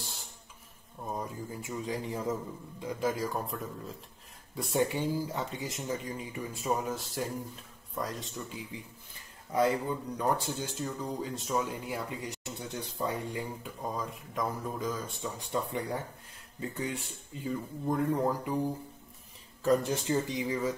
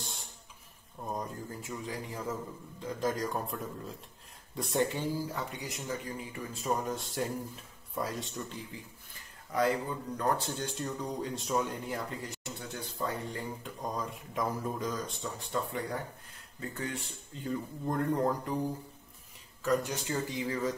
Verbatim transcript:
or you can choose any other that, that you're comfortable with. The second application that you need to install is Send Files to T V. I would not suggest you to install any application such as FileLinked or Downloader, stuff, stuff like that, because you wouldn't want to congest your T V with